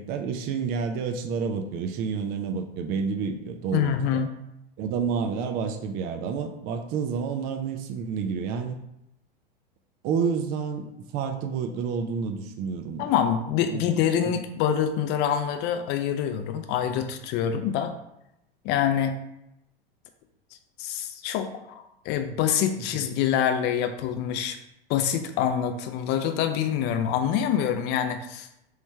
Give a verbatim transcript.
Işığın geldiği açılara bakıyor, ışığın yönlerine bakıyor, belli bir Hı doğrultuda. hı. Ya da maviler başka bir yerde ama baktığın zaman onların hepsi birbirine giriyor. Yani o yüzden farklı boyutları olduğunu da düşünüyorum. Tamam, bir, bir derinlik barındıranları ayırıyorum, ayrı tutuyorum da. Yani s- çok e, basit çizgilerle yapılmış basit anlatımları da bilmiyorum, anlayamıyorum yani.